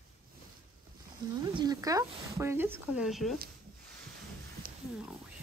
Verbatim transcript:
Ну, Динка, поедет с колледжи. Ой.